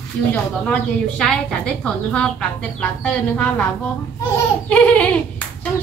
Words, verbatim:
dù dầu đó lo gì dù sai chả tết thôn nữa ha, đặt tết đặt tên nữa ha là vô